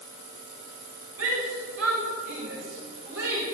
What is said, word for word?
(no speech)